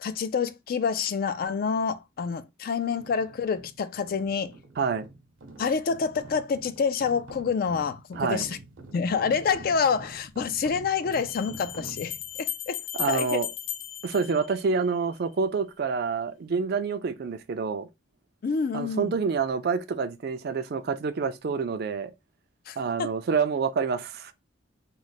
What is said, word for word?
勝どき橋のあの、あの、対面から来る北風に、はい。あれと戦って自転車を漕ぐのはここではい。したっけね。あれだけは忘れないぐらい寒かったし。大変。あの、そうですね。私、あの、その江東区から銀座によく行くんですけど、うんあの、その時うん。にあの、バイクとか自転車でその勝どき橋通るので、あの、それはもうわかります。